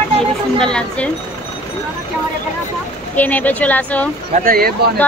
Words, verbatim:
সুন্দর লাগছে। কে নেবে চলে আসো।